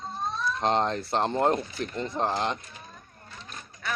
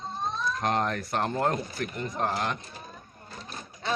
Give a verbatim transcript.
ถ่ายสามร้อยหกสิบองศา